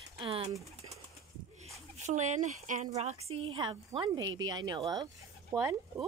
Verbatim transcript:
Um, Flynn and Roxy have one baby I know of. One? Ooh.